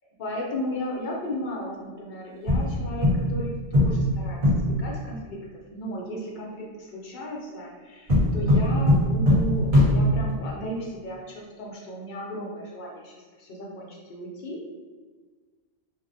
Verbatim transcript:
Поэтому я я понимаю вас, например. Я человек, который тоже старается избегать конфликтов, но если конфликты случаются, то я буду я прям отдаю себе отчет в том, что у меня огромное желание щас это всё закончить и уйти.